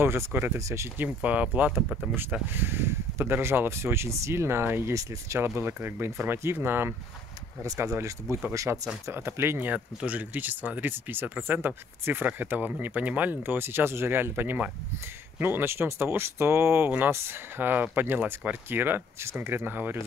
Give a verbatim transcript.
Уже скоро это все ощутим по оплатам, потому что подорожало все очень сильно. Если сначала было как бы информативно, рассказывали, что будет повышаться отопление, тоже электричество на тридцать-пятьдесят процентов. В цифрах этого мы не понимали, то сейчас уже реально понимаем. Ну, начнем с того, что у нас поднялась квартира. Сейчас конкретно говорю